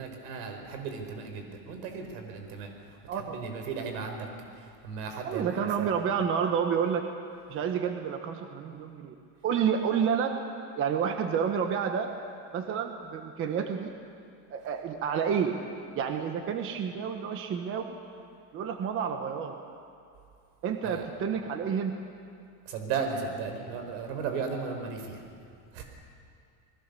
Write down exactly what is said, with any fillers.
انا بحب الانتماء جدا، وانت اكيد بتحب الانتماء، اه بتحب ان طبعا. يبقى في لعيبه عندك اما حد اذا يروح كان رامي مثلا. ربيعه النهارده هو بيقول لك مش عايز يجدد الا ب خمسة وثمانين مليون جنيه، قول لي قول لي انا يعني واحد زي رامي ربيعه ده مثلا بامكانياته دي آه، آه، على ايه؟ يعني اذا كان الشناوي اللي هو الشناوي بيقول لك مضى على بياض، انت بتتنك على ايه هنا؟ صدقني صدقني رامي ربيعه ده مرمى فيها.